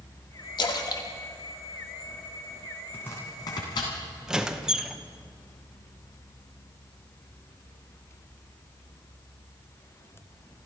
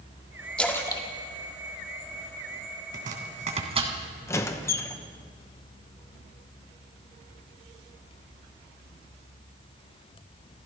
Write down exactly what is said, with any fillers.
(no speech)